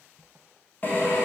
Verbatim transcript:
(no speech)